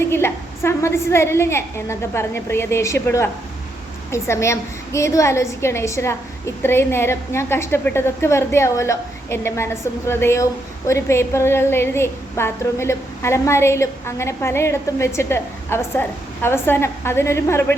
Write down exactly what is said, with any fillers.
സമ്മതിച്ചു തരില്ല ഞാൻ എന്നൊക്കെ പറഞ്ഞ് പ്രിയ ദേഷ്യപ്പെടുക. ഈ സമയം ഗീതു ആലോചിക്കുകയാണ്, ഈശ്വര ഇത്രയും നേരം ഞാൻ കഷ്ടപ്പെട്ടതൊക്കെ വെറുതെ ആവുമല്ലോ. എൻ്റെ മനസ്സും ഹൃദയവും ഒരു പേപ്പറുകളിൽ എഴുതി ബാത്റൂമിലും അലമാരയിലും അങ്ങനെ പലയിടത്തും വെച്ചിട്ട് അവസാനം അവസാനം അതിനൊരു മറുപടി